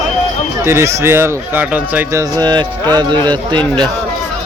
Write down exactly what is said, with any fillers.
তিরিশ Real carton চাইতেছে একটা দুইটা তিনটা